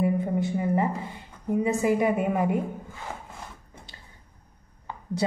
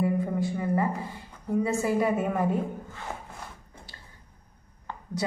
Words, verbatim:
Information இல்லை. இந்த side அதே மாதிரி